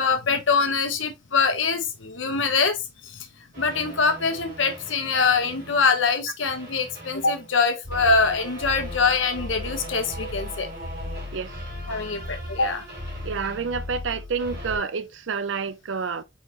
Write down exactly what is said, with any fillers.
uh, pet ownership uh, is humorous, but incorporation pets in, uh, into our lives can be expensive, joy, uh, enjoyed joy, and reduced stress. We can say Yes. having a pet. Yeah. Yeah, having a pet, I think uh, it's uh, like uh,